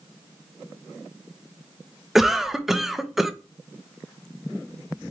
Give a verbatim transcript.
(no speech)